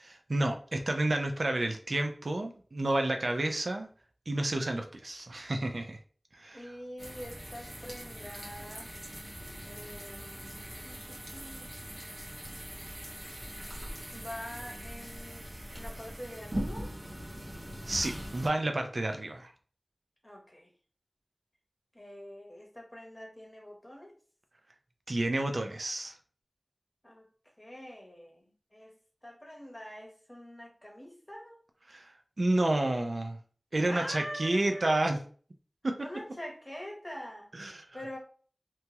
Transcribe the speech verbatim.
No, esta prenda no es para ver el tiempo, no va en la cabeza y no se usa en los pies. Y esta prenda... em, va en la parte de arriba. Sí, va en la parte de arriba. Ok. Eh, ¿esta prenda tiene botones? Tiene botones. Ok. ¿Esta prenda es una camisa? No, era una ¡Ah! chaqueta. Una chaqueta. Pero